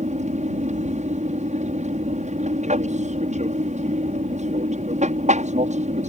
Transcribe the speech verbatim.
Can you switch off? It's faulted off. It's not. It's